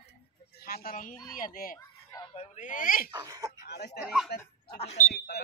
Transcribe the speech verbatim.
হাতার লিয়া দে আড়াইশ তারিখ চোদ্দ তারিখ